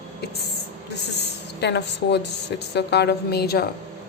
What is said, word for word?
It's this is Ten of Swords. It's the card of Major.